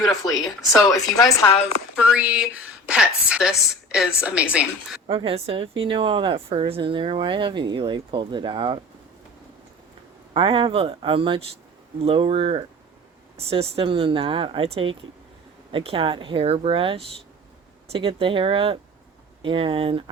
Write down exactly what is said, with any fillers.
beautifully. So if you guys have furry pets, this is amazing. Okay, so if you know all that fur's in there, why haven't you like pulled it out? I have a, a much lower system than that. I take a cat hairbrush to get the hair up, and